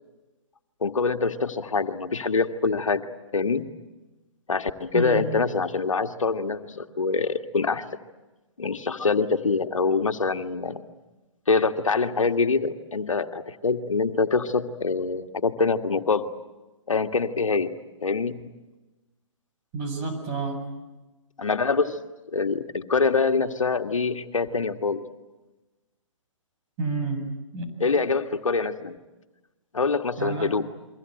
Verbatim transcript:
ومقابل أنت مش هتخسر حاجة، ما فيش حد بياخد كل حاجة، فاهمني؟ فعشان كده أنت إمم. مثلًا عشان لو عايز تطوّر من نفسك وتكون أحسن من الشخصية اللي أنت فيها، أو مثلًا تقدر تتعلم حاجات جديدة، أنت هتحتاج إن أنت تخسر آآ حاجات تانية في المقابل، أيًا كانت إيه هي، فاهمني؟ بالضبط آه. أمّا بقى بُص، ال القرية بقى دي نفسها دي حكاية تانية خالص. إمم. إيه اللي يعجبك في القرية مثلًا؟ هاقول لك مثلًا والله هدوء.